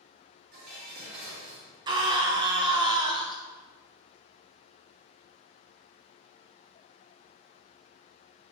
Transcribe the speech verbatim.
(no speech)